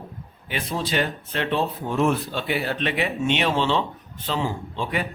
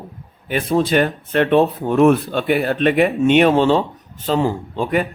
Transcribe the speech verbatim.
એ શું છે? Set of rules, okay, એટલે કે નિયમોનો સમૂહ. ઓકે,